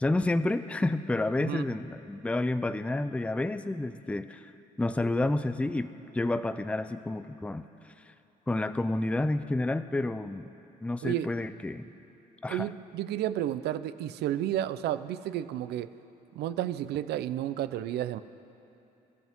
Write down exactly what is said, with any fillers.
sea, no siempre, pero a veces Ujú. en- veo a alguien patinando y a veces este, nos saludamos y así, y llego a patinar así como que con, con la comunidad en general, pero no sé, Oye, puede que... oye, Ajá. yo quería preguntarte, ¿y se olvida, o sea, viste que como que montas bicicleta y nunca te olvidas de